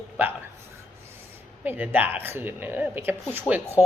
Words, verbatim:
เปล่าไม่จะด่าคืนเนอะไปแค่ผู้ช่วยโค้